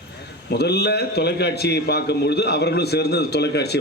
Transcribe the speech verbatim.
முதல்ல தொலைக்காட்சியை பார்க்கும் பொழுது அவர்களும் சேர்ந்து தொலைக்காட்சியை